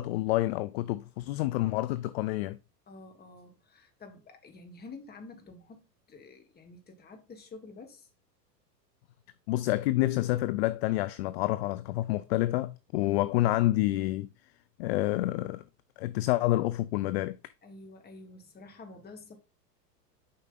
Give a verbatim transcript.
اونلاين او كتب، خصوصا في المهارات التقنيه. اه اه. طب يعني هل انت عندك طموحات يعني تتعدى الشغل بس؟ بص، اكيد نفسي اسافر بلاد تانية عشان اتعرف على ثقافات مختلفه مم. واكون عندي آه، اتساع للافق والمدارك. ايوه ايوه، الصراحة موضوع السفر